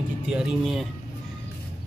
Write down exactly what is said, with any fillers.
की तैयारी में है।